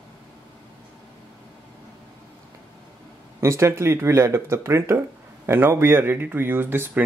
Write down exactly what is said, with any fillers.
Instantly it will add up the printer, and now we are ready to use this printer.